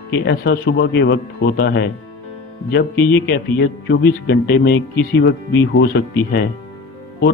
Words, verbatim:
कि ऐसा सुबह के वक्त होता है, जबकि ये कैफियत चौबीस घंटे में किसी वक्त भी हो सकती है। और